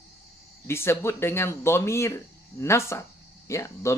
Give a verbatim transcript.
disebut dengan dhamir nasab, ya,